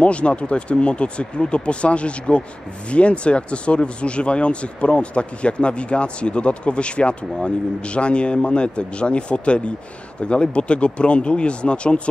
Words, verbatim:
Można tutaj w tym motocyklu doposażyć go w więcej akcesoriów zużywających prąd, takich jak nawigacje, dodatkowe światła, nie wiem, grzanie manetek, grzanie foteli, tak dalej, bo tego prądu jest znacząco